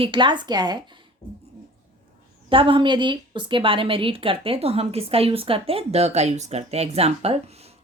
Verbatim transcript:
कि क्लास क्या है, तब हम यदि उसके बारे में रीड करते हैं तो हम किसका यूज़ करते हैं, द का यूज़ करते हैं। एग्जाम्पल,